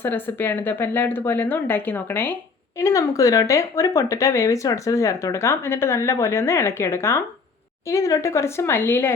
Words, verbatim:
റെസിപ്പിയാണിത്. അപ്പോൾ എല്ലാവരും ഇതുപോലെ ഒന്ന് ഉണ്ടാക്കി നോക്കണേ. ഇനി നമുക്കിതിലോട്ട് ഒരു പൊട്ടറ്റോ വേവിച്ച് ഉടച്ചത് ചേർത്ത് കൊടുക്കാം. എന്നിട്ട് നല്ലപോലെ ഒന്ന് ഇളക്കിയെടുക്കാം. ഇനി ഇതിലോട്ട് കുറച്ച് മല്ലിയില